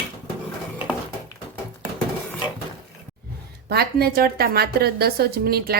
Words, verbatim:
ભાતને ચડતા માત્ર દસ જ મિનિટ લાગે